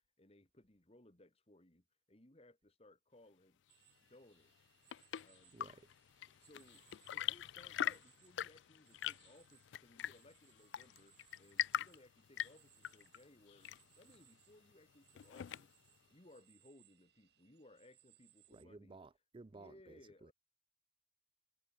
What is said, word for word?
and they put these Rolodex for you, and you have to start calling donors. Um, right. So if you start that before you actually even take office, because you get elected in November, and you don't actually take office until January, I mean, before you actually take office, you are beholden to people. You are asking people for right, money. Right, you're bought. You're bought, yeah. basically.